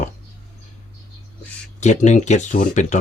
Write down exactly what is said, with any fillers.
เจ็ดหนึ่งเจ็ดศูนย์เป็นตัว